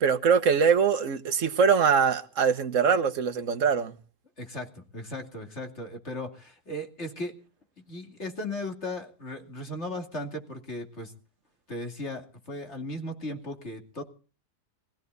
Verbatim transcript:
Pero creo que luego sí fueron a, a desenterrarlos y los encontraron. Exacto, exacto, exacto. Pero eh, es que y esta anécdota re resonó bastante porque, pues, te decía, fue al mismo tiempo que todo